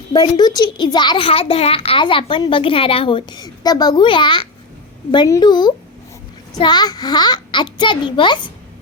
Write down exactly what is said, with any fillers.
बंडूची इजार हा धडा आज आपण बघणार आहोत. तर बघूया बंडूचा हा आजचा दिवस